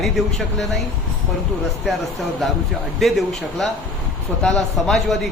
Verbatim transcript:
पाणी देऊ शकले नाही, परंतु रस्त्या रस्त्यावर दारूचे अड्डे देऊ शकला. स्वतःला समाजवादी